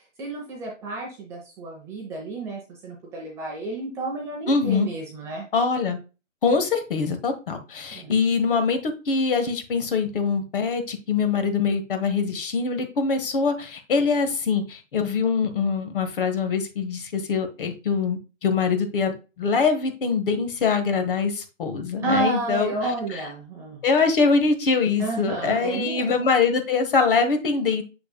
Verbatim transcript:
Se ele não fizer parte da sua vida ali, né, se você não puder levar ele, então é melhor nem ter Uhum. mesmo, né. Olha, com certeza, total. É. E no momento que a gente pensou em ter um pet, que meu marido meio que estava resistindo, ele começou ele é assim, eu vi um um uma frase uma vez que disse que assim, eh, que o que o marido tem a leve tendência a agradar a esposa, né, Ai, então olha. Hã. eu achei bonitinho isso. Aham, Aí é. meu marido tem essa leve tendência.